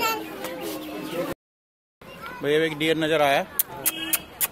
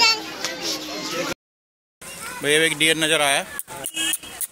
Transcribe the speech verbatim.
भैया एक डियर नज़र आया।